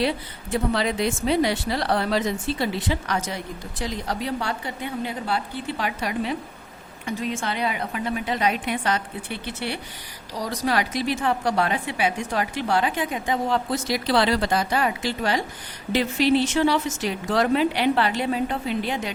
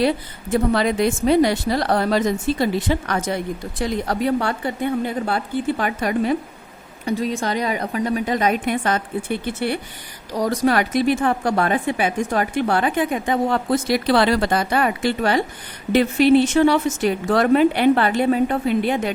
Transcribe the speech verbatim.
जब हमारे देश में नेशनल इमरजेंसी कंडीशन आ जाएगी। तो चलिए अभी हम बात करते हैं, हमने अगर बात की थी पार्ट थर्ड में जो ये सारे फंडामेंटल राइट हैं सात छः के छः, तो और उसमें आर्टिकल भी था आपका बारह से पैंतीस। तो आर्टिकल बारह क्या कहता है वो आपको स्टेट के बारे में बताता है। Article twelve definition of state, government and parliament of India that